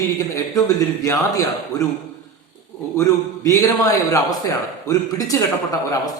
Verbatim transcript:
ഇരിക്കുന്ന ഏറ്റവും വലിയൊരു വ്യാധിയാണ്, ഒരു ഒരു ഭീകരമായ ഒരു അവസ്ഥയാണ്, ഒരു പിടിച്ചു കെട്ടപ്പെട്ട ഒരവസ്ഥ.